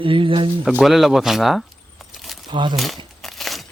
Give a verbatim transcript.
గోళెలా పోతుందా?